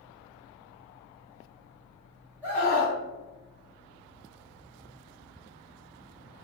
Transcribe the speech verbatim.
(no speech)